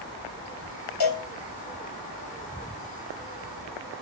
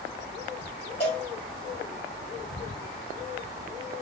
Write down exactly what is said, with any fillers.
(no speech)